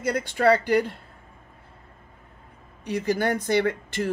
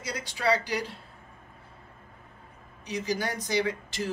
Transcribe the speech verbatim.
get extracted, you can then save it to